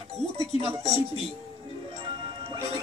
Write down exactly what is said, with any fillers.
公的なチンピ